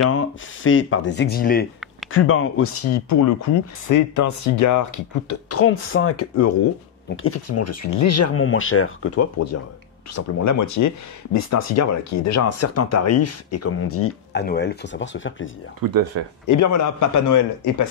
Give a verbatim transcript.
fait par des exilés cubains aussi pour le coup. C'est un cigare qui coûte trente-cinq euros. Donc effectivement, je suis légèrement moins cher que toi pour dire tout simplement la moitié. Mais c'est un cigare voilà, qui est déjà à un certain tarif. Et comme on dit, à Noël, il faut savoir se faire plaisir. Tout à fait. Et bien voilà, Papa Noël est passé.